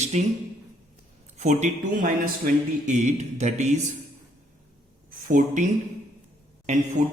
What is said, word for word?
sixteen, forty-two minus twenty-eight, that is fourteen, and fourteen